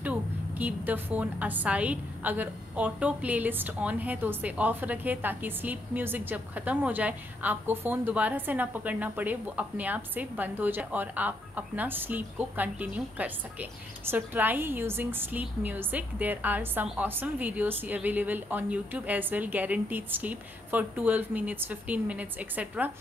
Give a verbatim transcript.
To keep the phone aside. अगर auto playlist on है तो उसे ऑफ रखें ताकि स्लीप म्यूजिक जब खत्म हो जाए आपको फोन दोबारा से ना पकड़ना पड़े, वो अपने आप से बंद हो जाए और आप अपना स्लीप को कंटिन्यू कर सकें। So try using sleep music. There are some awesome videos available on YouTube as well, guaranteed sleep for twelve minutes, fifteen minutes, et cetera.